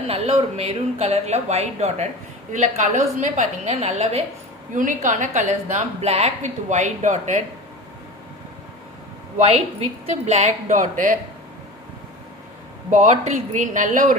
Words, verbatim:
நல்ல ஒரு மெரூன் கலரில் ஒயிட் டாட்டட். இதில் கலர்ஸுமே பார்த்தீங்கன்னா நல்லாவே யூனிக்கான கலர்ஸ் தான். Black with white dotted, white with black tattoo, bottle green, நல்ல ஒரு